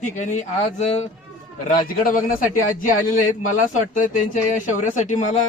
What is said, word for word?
ठिकाणी आज राजगड बघण्यासाठी आज जे आलेले आहेत, मला असं वाटतं त्यांच्या या शौर्यासाठी मला